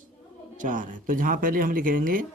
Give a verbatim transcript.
चार है। तो जहाँ पहले हम लिखेंगे